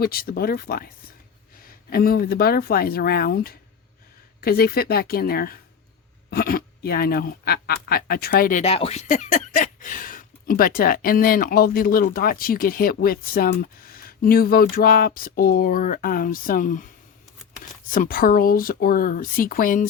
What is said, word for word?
switch the butterflies. I move the butterflies around because they fit back in there. Yeah, I know. I, I, I tried it out. But, uh, and then all the little dots you get hit with some Nuvo drops or um, some, some pearls or sequins.